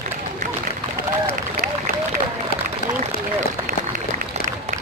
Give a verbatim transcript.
Thank you.